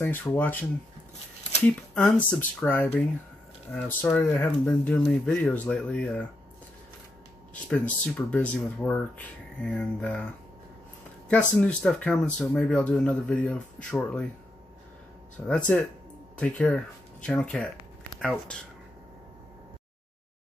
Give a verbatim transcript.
Thanks for watching. Keep unsubscribing. Uh, sorry I haven't been doing many videos lately. Uh, just been super busy with work, and uh, got some new stuff coming, so maybe I'll do another video shortly. So that's it. Take care. Channel Cat out.